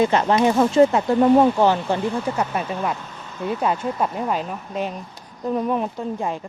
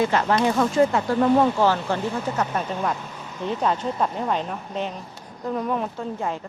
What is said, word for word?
กะว่าให้เขาช่วยตัดต้นมะม่วงก่อนก่อนที่เขาจะกลับต่างจังหวัดเดี๋ยวจ๋าช่วยตัดไม่ไหวเนาะแรงต้นมะม่วงมันต้นใหญ่ก็